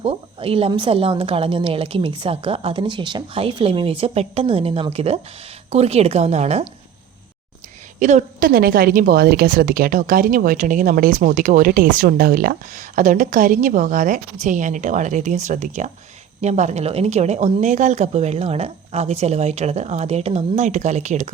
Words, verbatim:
അപ്പോൾ ഈ ലംസ് എല്ലാം ഒന്ന് കളഞ്ഞൊന്ന് ഇളക്കി മിക്സ് ആക്കുക. അതിനുശേഷം ഹൈ ഫ്ലെയിമിൽ വെച്ച് പെട്ടെന്ന് തന്നെ നമുക്കിത് കുറുക്കിയെടുക്കാവുന്നതാണ്. ഇതൊട്ടും തന്നെ കരിഞ്ഞു പോകാതിരിക്കാൻ ശ്രദ്ധിക്കുക കേട്ടോ. കരിഞ്ഞു പോയിട്ടുണ്ടെങ്കിൽ നമ്മുടെ ഈ സ്മൂത്തിക്ക് ഒരു ടേസ്റ്റും ഉണ്ടാവില്ല. അതുകൊണ്ട് കരിഞ്ഞു പോകാതെ ചെയ്യാനായിട്ട് വളരെയധികം ശ്രദ്ധിക്കുക. ഞാൻ പറഞ്ഞല്ലോ, എനിക്കിവിടെ ഒന്നേകാൽ കപ്പ് വെള്ളമാണ് ആകെ ചിലവായിട്ടുള്ളത്. ആദ്യമായിട്ട് നന്നായിട്ട് കലക്കിയെടുക്കുക.